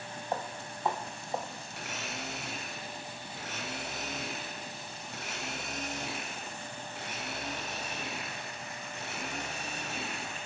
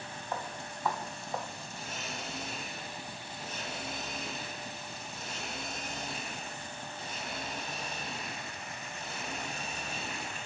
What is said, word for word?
(no speech)